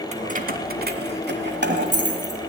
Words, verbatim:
(no speech)